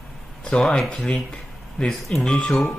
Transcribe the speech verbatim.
So I click this initial